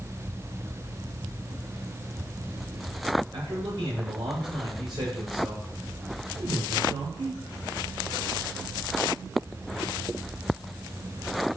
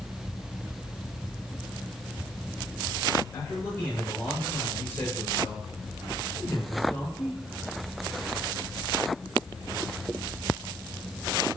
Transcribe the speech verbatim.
After looking at him a long time, he said to himself, "Is this donkey?"